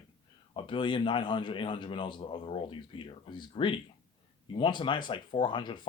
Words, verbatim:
a billion, nine hundred, eight hundred million of the royalties, Peter, because he's greedy. He wants a nice like four hundred,